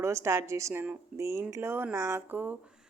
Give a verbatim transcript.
Start చేసినాను. దీంట్లో నాకు